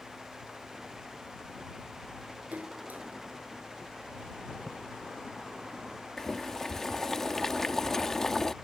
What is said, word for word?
(no speech)